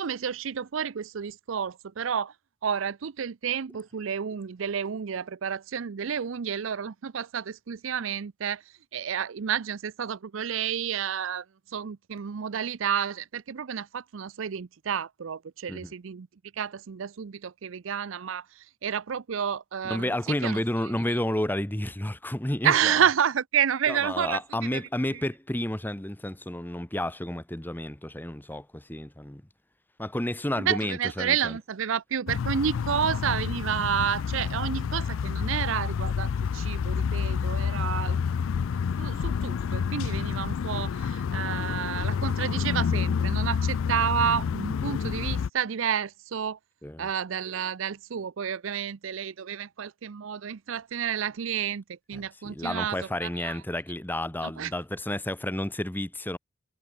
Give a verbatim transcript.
come sia uscito fuori questo discorso, però ora tutto il tempo sulle unghie, delle unghie, la preparazione delle unghie, e loro l'hanno passato esclusivamente, e, e, immagino sia stata proprio lei, eh, non so in che modalità, cioè, perché proprio ne ha fatto una sua identità proprio, cioè lei Mhm. si è identificata sin da subito che è vegana, ma era proprio, Non ve- ehm, si è Alcuni non vedono, non piaciuta. vedono l'ora di dirlo, alcuni, cioè. Ok, non No, vedo l'ora ma a subito me, di a me dire. per primo, cioè, nel senso, non, non piace come atteggiamento, cioè, io non so così, cioè, ma con nessun Infatti poi argomento, mia cioè, nel sorella non senso. sapeva più perché ogni cosa veniva, cioè ogni cosa che non era riguardante il cibo, ripeto, era su, su tutto, e quindi veniva un po', eh, la contraddiceva sempre, non accettava un punto di vista diverso, Sì. eh, dal, dal suo. Poi ovviamente lei doveva in qualche modo intrattenere la cliente, Eh quindi ha sì, là non puoi continuato a fare niente parlare. da, cli- da, da, da persona che stai offrendo un servizio.